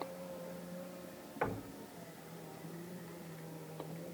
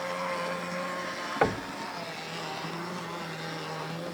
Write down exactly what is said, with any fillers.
(no speech)